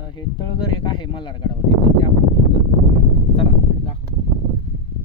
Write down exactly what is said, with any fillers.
हे तळघर एक आहे मल्हारगडावर, तिथं ते आपण तळघर बघूया. चला दाखव.